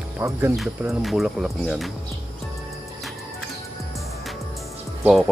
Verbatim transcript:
Paganda pala ng bulaklak niyan. Focus.